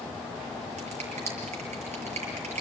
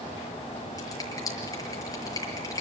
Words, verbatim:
(no speech)